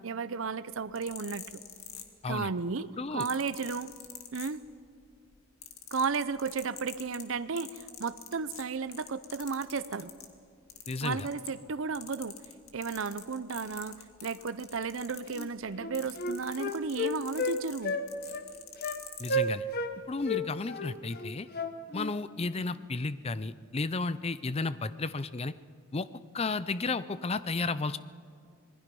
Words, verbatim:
ఎవరికి వాళ్ళకి సౌకర్యం ఉన్నట్లు. అవునండి. కానీ ఇప్పుడు కాలేజీలు హ్మ్. కాలేజీలకొచ్చేటప్పటికి ఏంటంటే, మొత్తం స్టైల్ అంతా కొత్తగా మార్చేస్తారు. నిజంగా. వాళ్ళకది సెట్ గూడా అవ్వదు. ఏమన్నా అనుకుంటారా? లేకపోతే తల్లిదండ్రులకి ఏమైనా చెడ్డ పేరొస్తుందా? అనేది కూడా ఏమి ఆలోచించరు. నిజంగానే. ఇప్పుడు మీరు గమనించినట్టయితే, మనం ఏదైనా పెళ్ళికి గాని, లేదు అంటే ఏదైనా బర్త్‌డే ఫంక్షన్ గాని, ఒక్కొక్క దగ్గర ఒక్కొక్కలా తయారవ్వాల్సొస్తుంది.